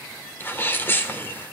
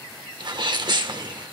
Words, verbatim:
(no speech)